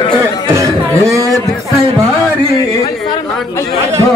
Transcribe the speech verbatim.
देसाई भारी